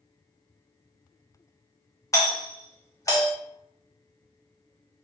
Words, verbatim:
(no speech)